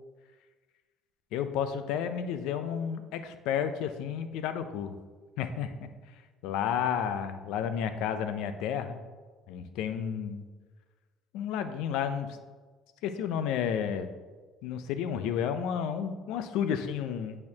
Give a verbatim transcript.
Eu posso até me dizer um expert assim em pirarucu. Lá, lá na minha casa, na minha terra, a gente tem um, um laguinho lá, não- esqueci o nome, é, não seria um rio, é uma, um, um açude assim, um,